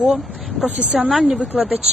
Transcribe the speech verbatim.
професіональні викладачі.